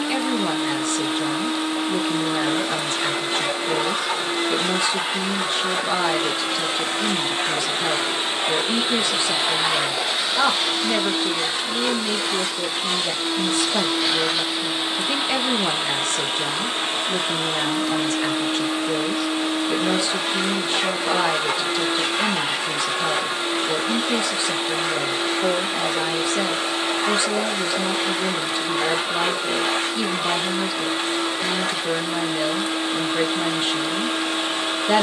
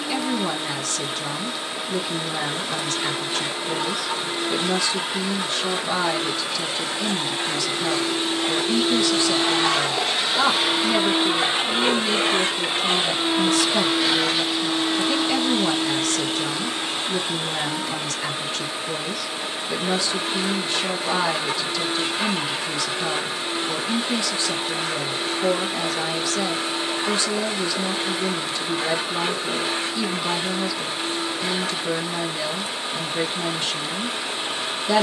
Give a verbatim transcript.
Everyone has, said John, looking around on his apple-cheeked boys. It must have been the sharp eye that detected any decrease of health, or increase of suffering there. Ah, never fear. You and me both will come back in spite of your luck. I think everyone has, said John, looking around on his apple-cheeked boys. It must have been the sharp eye that detected any decrease of health, or increase of suffering there. For, as I have said, Ursula was not a woman to be led blindfold, even by her husband, and to burn my mill and break my machinery.